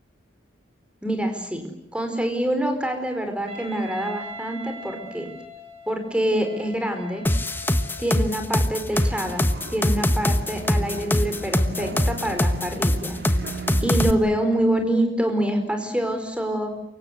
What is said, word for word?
Mira, sí, conseguí un local de verdad que me agrada bastante porque, porque es grande, tiene una parte techada, tiene una parte al aire libre perfecta para la parrilla y lo veo muy bonito, muy espacioso.